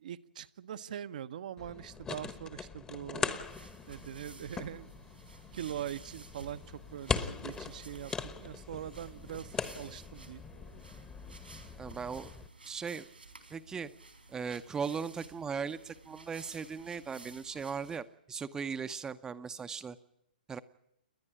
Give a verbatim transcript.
İlk çıktığında sevmiyordum ama işte daha sonra işte bu ne denir kilo için falan çok böyle geçiş şey yaptık. Yani sonradan biraz alıştım diyeyim. Ha, ben o şey peki e, Crowl'ların takımı Hayalet takımında en sevdiğin neydi? Benim şey vardı ya Hisoko'yu iyileştiren pembe saçlı karakter.